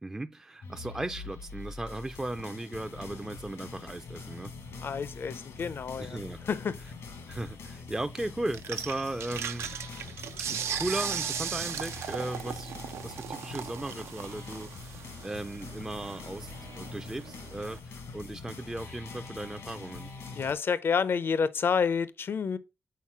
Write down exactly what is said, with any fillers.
Mhm. Ach so, Eisschlotzen, das ha habe ich vorher noch nie gehört, aber du meinst damit einfach Eis essen, ne? Eis essen, genau, ja. Ja. Ja, okay, cool. Das war, ähm, 'n cooler, interessanter Einblick, äh, was was für typische Sommerrituale du, ähm, immer aus und durchlebst, äh, und ich danke dir auf jeden Fall für deine Erfahrungen. Ja, sehr gerne, jederzeit. Tschü